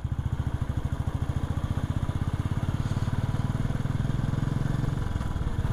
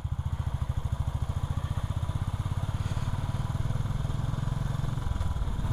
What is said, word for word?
(no speech)